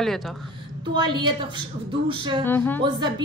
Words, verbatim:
В туалетах, в душе, угу. Он забит.